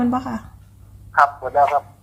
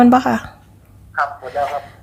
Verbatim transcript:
มันบ่ค่ะครับหมดแล้วครับ